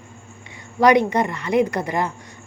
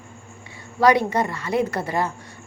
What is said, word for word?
వాడు ఇంకా రాలేదు కదరా,